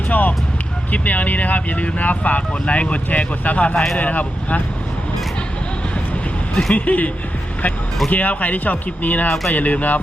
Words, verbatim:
ชอบคลิปแนวนี้นะครับอย่าลืมนะครับฝากกดไลค์กดแชร์กดซับสไครต์ด้วยนะครับฮะโอเคครับใครที่ชอบคลิปนี้นะครับก็อย่าลืมนะครับ